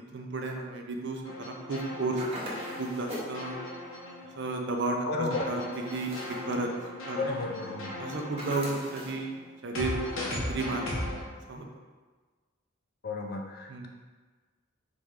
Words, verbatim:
इथून पुढे ना मे बी तू स्वतःला खूप फोर्स कर. खूप जास्त असं दबाव टाकू खरंच, खरंच. स्वतःवरती, की हे करच कर. हं, हं, हं, हं. असं खूपदा होतं, की शरीर थकली मारतं असं होतं. बरोबर. हं.